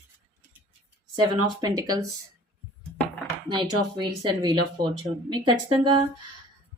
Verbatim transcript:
Seven of pentacles, knight of wheels and wheel of fortune. మీకు ఖచ్చితంగా